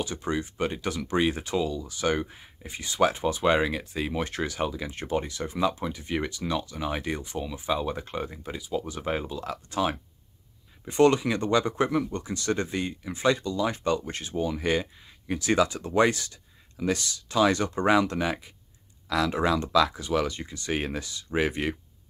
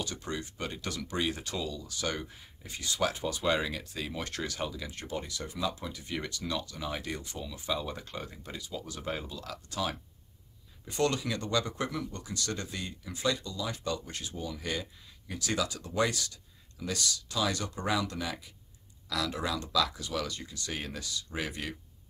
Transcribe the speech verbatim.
waterproof, but it doesn't breathe at all. So if you sweat whilst wearing it, the moisture is held against your body. So from that point of view, it's not an ideal form of foul weather clothing, but it's what was available at the time. Before looking at the web equipment, we'll consider the inflatable life belt, which is worn here. You can see that at the waist, and this ties up around the neck and around the back as well, as you can see in this rear view.